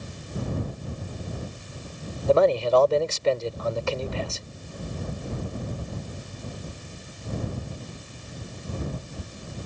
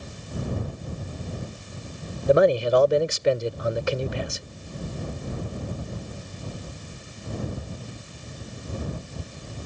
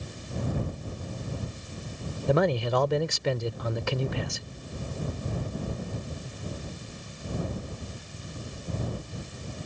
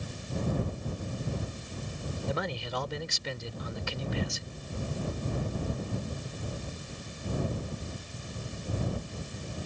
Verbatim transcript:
The money had all been expended on the canoe passage.